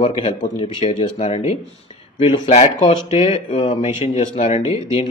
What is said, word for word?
వరకు హెల్ప్ అవుతుందని చెప్పి షేర్ చేస్తున్నారండి. వీళ్ళు ఫ్లాట్ కాస్టే మెన్షన్ చేస్తున్నారండి. దీంట్లో